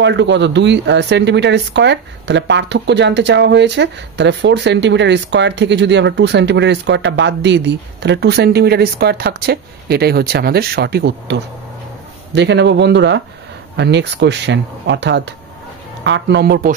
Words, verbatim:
Equal to কত দুই centimetre square. তাহলে পার্থক্য জানতে চাওয়া হয়েছে, তাহলে ফোর সেন্টিমিটার স্কোয়ার থেকে যদি আমরা টু সেন্টিমিটার স্কোয়ারটা বাদ দিয়ে দিই তাহলে টু সেন্টিমিটার স্কোয়ার থাকছে। এটাই হচ্ছে আমাদের সঠিক উত্তর। দেখে নেব বন্ধুরা নেক্সট কোয়েশ্চেন, অর্থাৎ আট নম্বর প্রশ্ন।